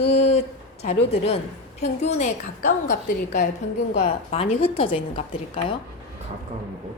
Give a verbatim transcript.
그 자료들은 평균에 가까운 값들일까요? 평균과 많이 흩어져 있는 값들일까요? 가까운 곳?